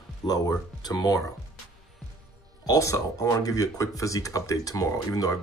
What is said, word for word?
lower tomorrow. Also, I want to give you a quick physique update tomorrow, even though I've